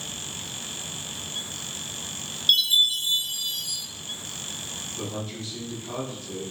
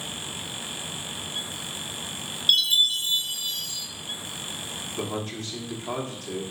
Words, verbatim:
The hunter seemed positive.